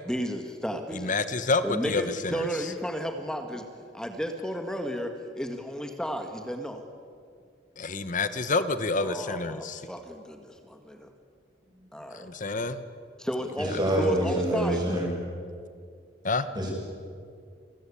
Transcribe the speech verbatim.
Bees is stop. He matches up with the other centers. No, no, no. You're trying to help him out because I just told him earlier, is it only size? He said no. He matches up with the other oh, centers. Oh, fucking goodness, my nigga. All right. You know what I'm saying? So it's only, so it's only size. Huh?